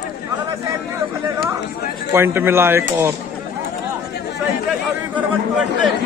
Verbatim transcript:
Point मिला एक और।